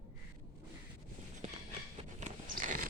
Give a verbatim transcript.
(no speech)